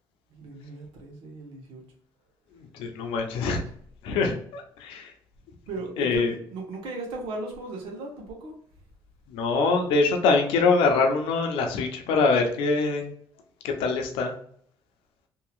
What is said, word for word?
trece y el dieciocho. Sí, no manches. Pero, eh, ¿nunca llegaste a jugar los juegos de Zelda tampoco? No, de hecho también quiero agarrar uno en la Switch para ver qué, qué tal está.